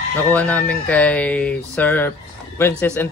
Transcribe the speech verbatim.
Nakuha namin kay Sir Princess and